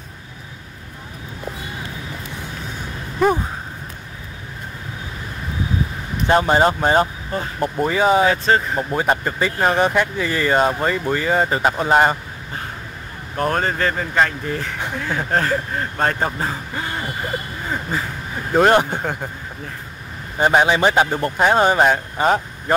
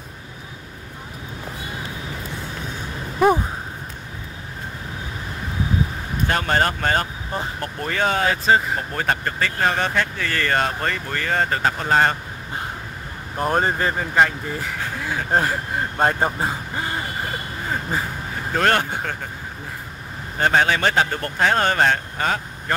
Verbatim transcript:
Sao mệt không? Mệt không? Một buổi một buổi tập trực tiếp nó có khác gì, gì với buổi tự tập online không? Có huấn luyện viên bên cạnh thì bài tập nó đuối không? Bạn này mới tập được một tháng thôi các bạn. Đó.